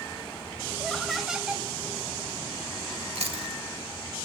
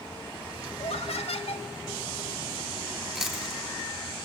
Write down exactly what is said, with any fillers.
(no speech)